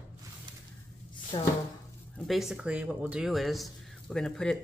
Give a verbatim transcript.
So basically what we'll do is we're going to put it